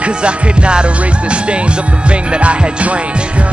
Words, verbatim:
Cause I could not erase the stains of the vein that I had drained.